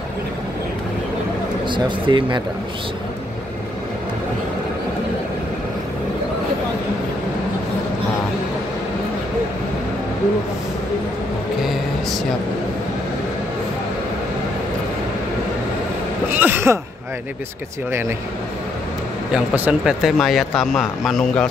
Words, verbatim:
Safety matters. Ah. Oke, siap. Nah, ini bis kecilnya nih. Yang pesen P T Mayatama Manunggal